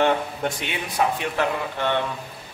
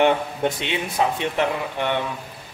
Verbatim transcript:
bersihin sound filter um,